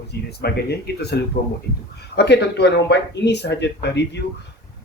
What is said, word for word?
dan sebagainya, kita selalu promote itu. Okey tuan-tuan dan puan, ini sahaja tentang review